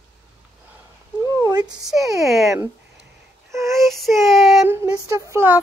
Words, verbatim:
Oh, it's Sam. Hi, Sam, Mister Fluff.